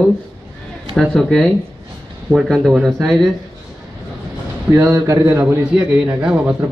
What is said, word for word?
That's okay. Welcome to Buenos Aires. Cuidado del carrito de la policía que viene acá, va a pasar